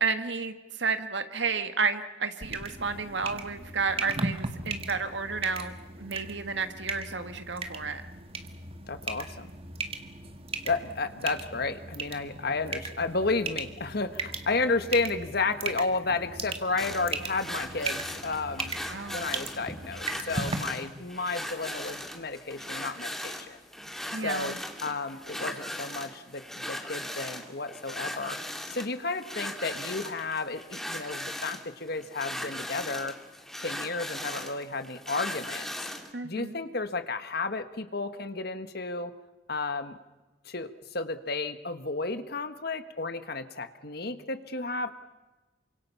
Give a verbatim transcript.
And he said, like, "Hey, I I see you're responding well. We've got our things in better order now. Maybe in the next year or so, we should go for it." That's awesome. That, that that's great. I mean, I I understand. I believe me. I understand exactly all of that, except for I had already had my kids um, when I was diagnosed. So my my dilemma was medication, not medication. So um, it wasn't so much the, the kid thing whatsoever. So do you kind of think that you have, it, you know, the fact that you guys have been together ten years and haven't really had any arguments, mm-hmm. do you think there's like a habit people can get into um, to so that they avoid conflict, or any kind of technique that you have?